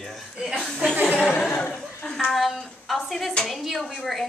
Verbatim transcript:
Yeah. yeah. um, I'll say this, in India we were in